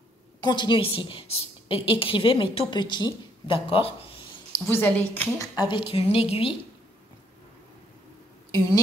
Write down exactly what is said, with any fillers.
continuez ici. Écrivez, mais tout petit, d'accord? Vous allez écrire avec une aiguille, une